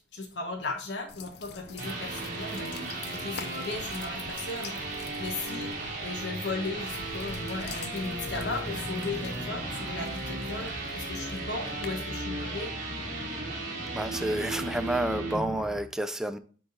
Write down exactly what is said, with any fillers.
juste pour avoir de l'argent, pour mon propre plaisir personnel. Ok, c'est mauvais, je suis une mauvaise personne. Mais si euh, je vais voler, je sais pas, moi, un médicament pour sauver quelqu'un, sauver la vie de quelqu'un, est-ce que je suis bon ou est-ce que je suis mauvais? Ben, c'est vraiment un bon euh, question...